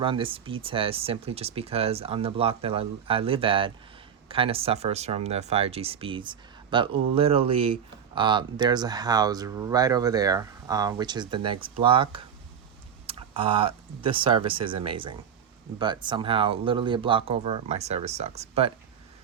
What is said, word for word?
run this speed test simply just because on the block that I, I live at kind of suffers from the five G speeds. But literally, uh, there's a house right over there, uh, which is the next block. Uh, the service is amazing. But somehow, literally a block over, my service sucks. But